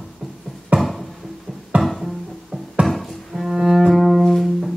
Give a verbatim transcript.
(no speech)